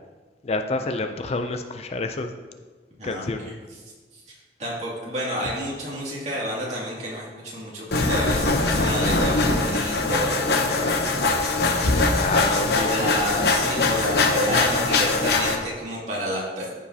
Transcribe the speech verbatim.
Ya hasta se le antoja a uno escuchar esas Ah, ok. canciones. Tampoco, bueno, hay mucha música de banda también que no escucho mucho porque a veces tienen una letra muy Ah, como las, sí, como las baladas directamente como para las,